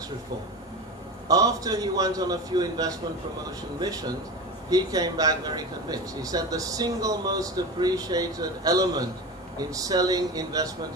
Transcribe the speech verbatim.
reform. After he went on a few investment promotion missions, he came back very convinced. He said the single most appreciated element in selling investment